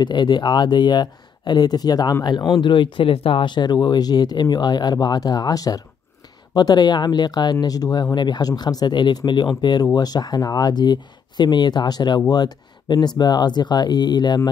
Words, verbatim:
أداء عادية. الهاتف يدعم الأندرويد ثلاثة عشر وواجهة إم يو آي أربعة عشر. بطارية عملاقة نجدها هنا بحجم خمسة آلاف ملي أمبير وشحن عادي ثمانية عشر واط. بالنسبة أصدقائي إلى